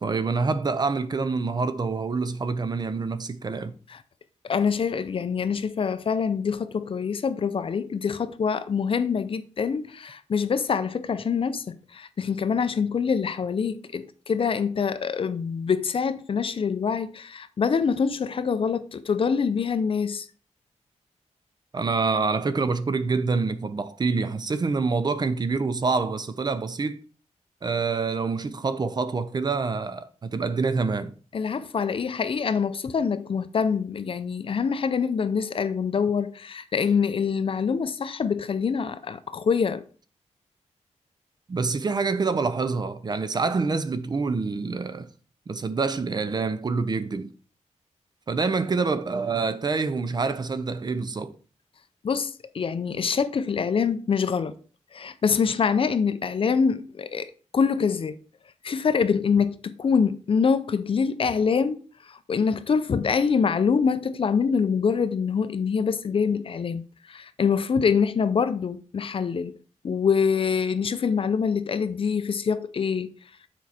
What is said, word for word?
طيب انا هبدأ اعمل كده من النهارده، وهقول لاصحابي كمان يعملوا نفس الكلام. أنا شايفة يعني أنا شايفة فعلا دي خطوة كويسة، برافو عليك، دي خطوة مهمة جدا. مش بس على فكرة عشان نفسك، لكن كمان عشان كل اللي حواليك كده. أنت بتساعد في نشر الوعي بدل ما تنشر حاجة غلط تضلل بيها الناس. انا على فكرة بشكرك جدا انك وضحتي لي، حسيت ان الموضوع كان كبير وصعب بس طلع بسيط. آه لو مشيت خطوة خطوة كده هتبقى الدنيا تمام. العفو، على ايه؟ حقيقي انا مبسوطة انك مهتم. يعني اهم حاجة نفضل نسأل وندور، لان المعلومة الصح بتخلينا اقوياء. بس في حاجة كده بلاحظها، يعني ساعات الناس بتقول آه، ما تصدقش الإعلام كله بيكذب. فدايما كده ببقى تايه ومش عارف أصدق إيه بالظبط. بص، يعني الشك في الاعلام مش غلط، بس مش معناه ان الاعلام كله كذاب. في فرق بين انك تكون ناقد للاعلام وانك ترفض اي معلومة تطلع منه لمجرد ان هو ان هي بس جاية من الاعلام. المفروض ان احنا برضو نحلل ونشوف المعلومة اللي اتقالت دي في سياق ايه.